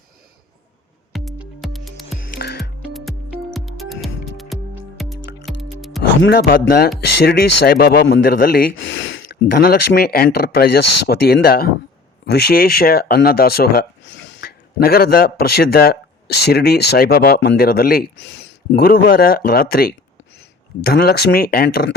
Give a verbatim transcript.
ಹುಮ್ನಾಬಾದ್ನ ಶಿರ್ಡಿ ಸಾಯಿಬಾಬಾ ಮಂದಿರದಲ್ಲಿ ಧನಲಕ್ಷ್ಮಿ ಎಂಟರ್ಪ್ರೈಸಸ್ ವತಿಯಿಂದ ವಿಶೇಷ ಅನ್ನದಾಸೋಹ. ನಗರದ ಪ್ರಸಿದ್ಧ ಶಿರ್ಡಿ ಸಾಯಿಬಾಬಾ ಮಂದಿರದಲ್ಲಿ ಗುರುವಾರ ರಾತ್ರಿ ಧನಲಕ್ಷ್ಮಿ ಎಂಟರ್